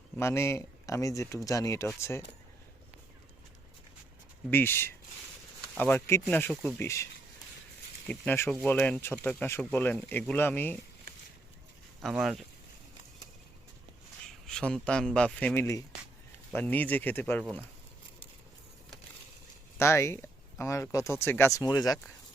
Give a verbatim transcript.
মানে আমি যেটুকু জানি এটা হচ্ছে বিষ, আবার কীটনাশকও বিষ। কীটনাশক বলেন, ছত্রাকনাশক বলেন, এগুলো আমি আমার সন্তান বা ফ্যামিলি বা নিজে খেতে পারবো না। তাই আমার কথা হচ্ছে গাছ মরে যাক,